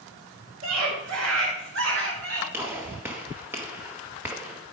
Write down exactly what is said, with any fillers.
(no speech)